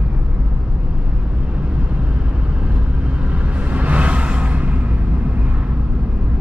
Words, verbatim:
(no speech)